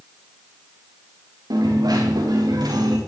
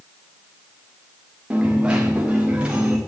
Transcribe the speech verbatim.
(no speech)